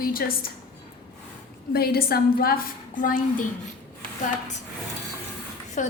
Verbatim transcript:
we just made some rough grinding, but for